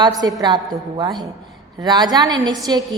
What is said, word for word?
आपसे प्राप्त हुआ है। राजा ने निश्चय किया